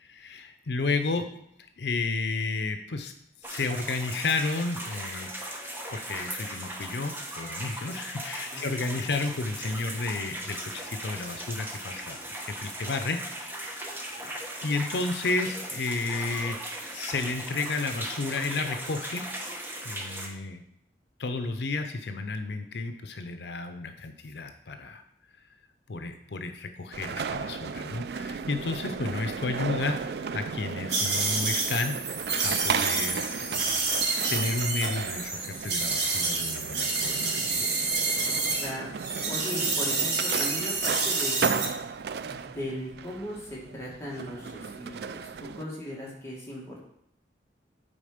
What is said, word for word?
Luego, eh, pues se organizaron, eh, porque eso yo no fui yo, obviamente, ¿no? Se organizaron con el señor de, del cochecito de la basura, que pasa, que es el que barre, y entonces eh, se le entrega la basura, él la recoge eh, todos los días y semanalmente pues, se le da una cantidad para, por, por recoger la basura, ¿no? Y entonces, bueno, esto ayuda a quienes no están a poder tener un medio de deshacerse de la basura de una buena forma. Claro. Oye, y por ejemplo, también aparte de, de cómo se tratan los residuos, ¿tú consideras que es importante